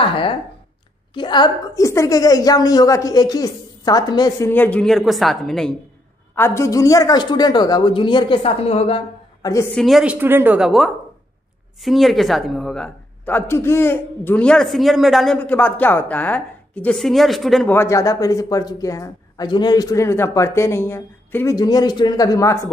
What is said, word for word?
है कि अब इस तरीके का एग्जाम नहीं होगा कि एक ही साथ में सीनियर जूनियर को साथ में, नहीं। अब जो जूनियर का स्टूडेंट होगा वो जूनियर के साथ में होगा और जो सीनियर स्टूडेंट होगा वो सीनियर के साथ में होगा। तो अब चूँकि जूनियर सीनियर में डालने के बाद क्या होता है कि जो सीनियर स्टूडेंट बहुत ज़्यादा पहले से पढ़ चुके हैं और जूनियर स्टूडेंट उतना पढ़ते नहीं हैं, फिर भी जूनियर स्टूडेंट का भी मार्क्स